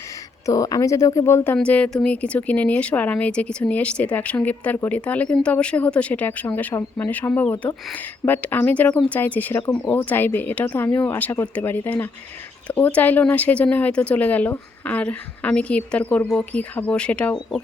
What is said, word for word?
তো আমি যদি ওকে বলতাম যে তুমি কিছু কিনে নিয়ে এসো আর আমি এই যে কিছু নিয়ে এসেছি, তো একসঙ্গে ইফতার করি, তাহলে কিন্তু অবশ্যই হতো, সেটা একসঙ্গে মানে সম্ভব হতো। বাট আমি যেরকম চাইছি সেরকম ও চাইবে এটাও তো আমিও আশা করতে পারি, তাই না? তো ও চাইলো না, সেই জন্য হয়তো চলে গেল। আর আমি কি ইফতার করব, কি খাবো সেটাও